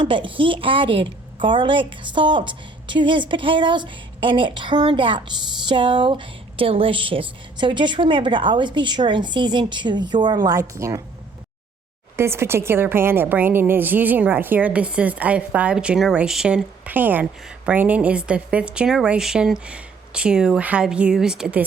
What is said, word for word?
but he added garlic salt to his potatoes, and it turned out so delicious. So just remember to always be sure and season to your liking. This particular pan that Brandon is using right here, this is a five generation pan. Brandon is the fifth generation to have used this